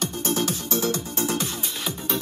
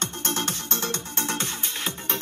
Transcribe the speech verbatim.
(no speech)